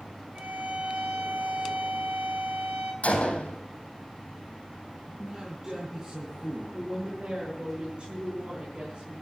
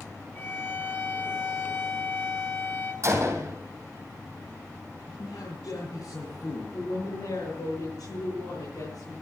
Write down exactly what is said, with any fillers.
Don't be so cool. We won't be there, but you two or against me.